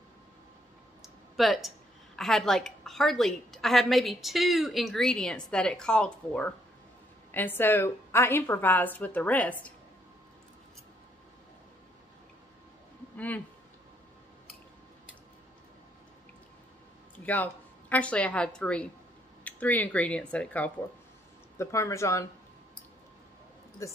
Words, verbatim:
but I had like hardly, I had maybe two ingredients that it called for. And so I improvised with the rest. Mmm. Y'all, actually I had three, three ingredients that it called for. The Parmesan,